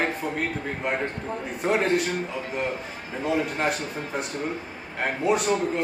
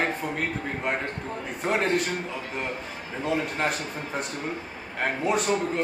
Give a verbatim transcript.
For me to be invited to the third edition of the Bengal International Film Festival, and more so because